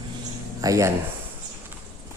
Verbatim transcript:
Ayan.